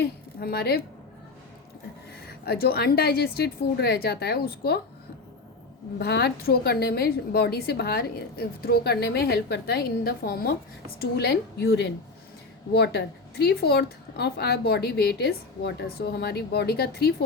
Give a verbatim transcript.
हमारे जो undigested food रह जाता है उसको बाहर थ्रो करने में, बॉडी से बाहर थ्रो करने में हेल्प करता है in the form of stool and urine. Water, three fourth of our body weight is water. सो हमारी बॉडी का थ्री